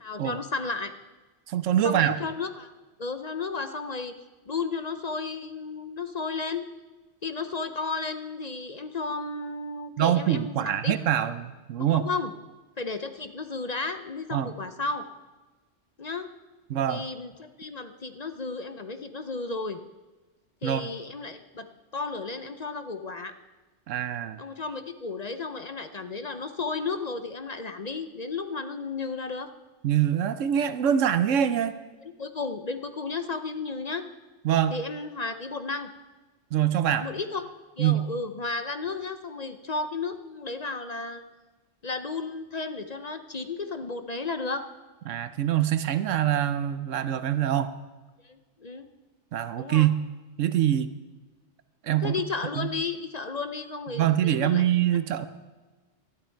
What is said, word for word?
Xào cho nó Ồ, săn lại, xong cho nước xong rồi vào. cho nước, ừ, cho nước vào xong rồi đun cho nó sôi, nó sôi lên. Khi nó sôi to lên thì em cho, thì Rau em củ em xả quả hết đi. vào đúng Không không không, không, phải để cho thịt nó dừ đã, mới xong củ Ờ, quả sau nhá. vâng, Thì sau khi mà thịt nó dừ, em cảm thấy thịt nó dừ rồi rồi. thì em lại bật to lửa lên, em cho rau củ quả, À, xong cho mấy cái củ đấy, xong rồi em lại cảm thấy là nó sôi nước rồi thì em lại giảm đi đến lúc mà nó nhừ ra được. như á, thế nghe cũng đơn giản ghê nhỉ. Đến cuối cùng, đến cuối cùng nhá, sau khi nó nhừ nhá, thì Vâng, em hòa tí bột năng, rồi cho vào. một ít thôi, Ừ. nhiều, ừ, hòa ra nước nhá, xong rồi cho cái nước đấy vào là là đun thêm để cho nó chín cái phần bột đấy là được. À, thế nó sánh sánh là là là được em thấy không? Ừ, Là ok. đúng rồi. Thế thì em Thế có. đi chợ luôn đi, đi chợ luôn đi, không thì Vâng, thế để thì nó em lại. đi chợ.